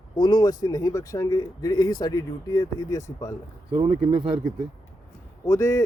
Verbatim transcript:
ਉਹਨੂੰ ਅਸੀਂ ਨਹੀਂ ਬਖਸ਼ਾਂਗੇ। ਜਿਹੜੀ ਇਹੀ ਸਾਡੀ ਡਿਊਟੀ ਹੈ ਤੇ ਇਹਦੀ ਅਸੀਂ ਪਾਲਣਾ। ਸਰ ਉਹਨੇ ਕਿੰਨੇ ਫਾਇਰ ਕੀਤੇ? ਉਹਦੇ